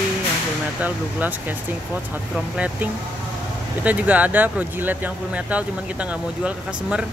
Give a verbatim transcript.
yang full metal, blue glass, casting, forge, hard chrome plating. Kita juga ada Pro Gillette yang full metal, cuman kita nggak mau jual ke customer.